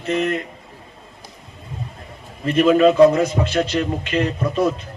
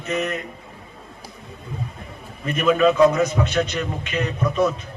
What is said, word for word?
ते विधिमंडळ काँग्रेस पक्षाचे मुख्य प्रतोद